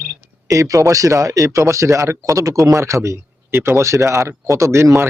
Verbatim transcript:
এই প্রবাসীরা এই প্রবাসীরা আর কতটুকু মার খাবে, এই প্রবাসীরা আর কতদিন মার